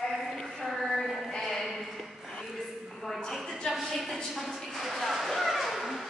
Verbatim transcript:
Everything turn, and you just, you're going, take the jump, take the jump, take the jump.